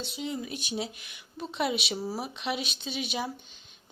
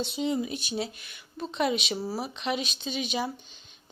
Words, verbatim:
Suyumun içine bu karışımımı karıştıracağım.